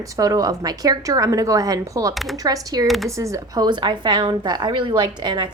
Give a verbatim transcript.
photo of my character. I'm going to go ahead and pull up Pinterest here. This is a pose I found that I really liked and I